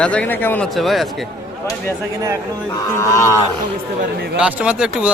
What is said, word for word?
বেচা কিনা কেমন হচ্ছে ভাই আজকে? ভাই বেচা কিনা এখনো কাস্টমার তো একটু